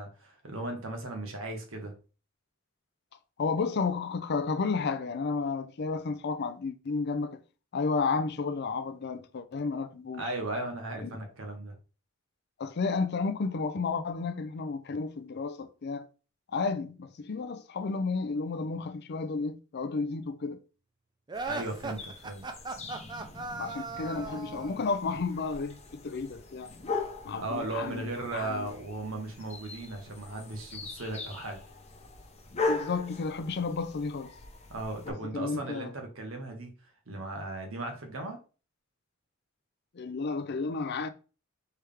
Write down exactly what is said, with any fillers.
اللي هو انت مثلا مش عايز كده؟ هو بص، هو ك- ك- ككل حاجه يعني، انا ما تلاقي مثلا اصحابك معديين جنبك، ايوه يا عم شغل العبط ده، انت فاهم، انا بحبوش. ايوه ايوه، انا عارف انا الكلام ده. اصل هي انت ممكن تبقوا واقفين مع بعض هناك ان احنا بنتكلموا في الدراسه بتاع عادي، بس في بقى الصحاب اللي هم ايه، اللي هم دمهم خفيف شويه، دول ايه يقعدوا يزيدوا كده. ايوه فهمتك فهمت. عشان كده انا ما بحبش، أو ممكن اقف معاهم بقى ايه في حته بعيده بتاع اه، اللي معديين هو من عادي غير آه، بتاع. وهم مش موجودين عشان ما حدش يبص لك او حاجه. بالظبط كده، ما بحبش انا البصه دي خالص. اه، طب بصة وانت اللي اصلا اللي انت انت بتكلمها دي، اللي مع دي معاك في الجامعه؟ اللي انا بكلمها معاك.